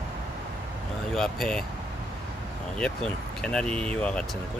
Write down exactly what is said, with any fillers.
어, 요 앞에 어, 예쁜 개나리와 같은 꽃